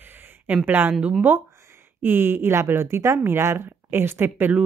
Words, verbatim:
en plan Dumbo, y, y la pelotita, mirar este peluche